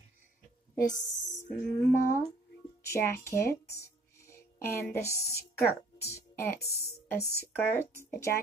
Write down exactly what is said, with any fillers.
this small jacket, and the skirt. And it's a skirt, a jacket.